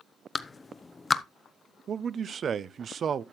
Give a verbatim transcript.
What would you say if you saw